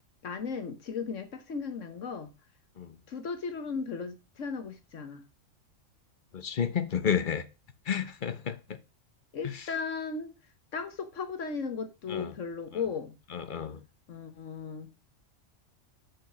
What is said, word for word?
나는 지금 그냥 딱 생각난 거 음, 두더지로는 별로 태어나고 싶지 않아. 그렇지? 왜? 일단 땅속 파고 다니는 어, 것도 어, 별로고, 어, 어. 어,